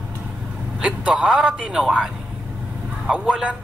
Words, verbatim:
للطهارة نوعان. أولا